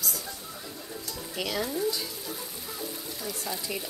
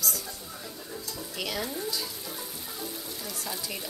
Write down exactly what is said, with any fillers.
And I sauteed